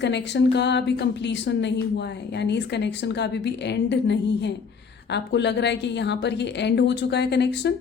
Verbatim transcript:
Connection का अभी completion नहीं हुआ है, यानी इस कनेक्शन का अभी भी एंड नहीं है। आपको लग रहा है कि यहाँ पर ये एंड हो चुका है कनेक्शन,